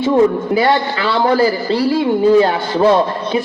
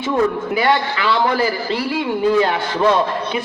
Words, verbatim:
কিছু নেক আমলের ইলম নিয়ে আসবো।